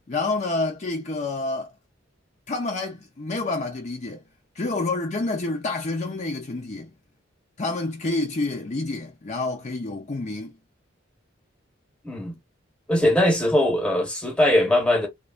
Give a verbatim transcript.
然后呢，这个他们还没有办法去理解，只有说是真的就是大学生那个群体，他们可以去理解，然后可以有共鸣。嗯，而且那时候呃，时代也慢慢的